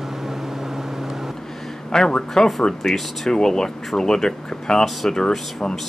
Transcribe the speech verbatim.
I recovered these two electrolytic capacitors from